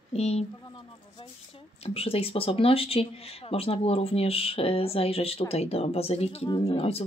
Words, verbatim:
I przy tej sposobności można było również zajrzeć tutaj do bazyliki Ojców